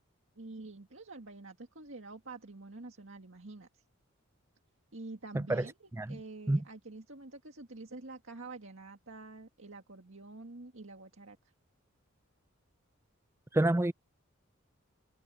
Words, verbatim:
Y incluso el vallenato es considerado patrimonio nacional, imagínate. Y Me parece también genial. Mm. eh, aquí el instrumento que se utiliza es la caja vallenata, el acordeón y la guacharaca. Suena muy